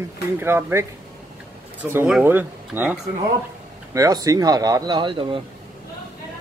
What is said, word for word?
Ging gerade weg. Zum, Zum Wohl. Wohl. Ja. Sing halt, aber.